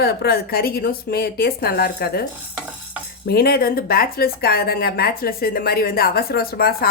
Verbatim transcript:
அப்புறம் அது கருகிடும், ஸ்மே டேஸ்ட் நல்லா இருக்காது. மெயினாக இது வந்து பேச்சுலர்ஸ்க்காக தாங்க. பேச்சுலர்ஸ் இந்த மாதிரி வந்து அவசர அவசரமாக